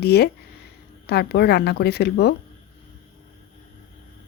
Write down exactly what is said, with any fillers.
দিয়ে তারপর রান্না করে ফেলবো।